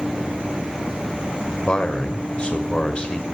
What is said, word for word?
firing so far exceeding